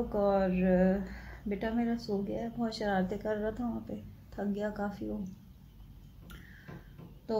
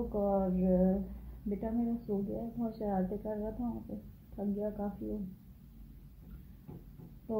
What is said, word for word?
और बेटा मेरा सो गया है, बहुत शरारतें कर रहा था वहाँ पे, थक गया काफ़ी वो। तो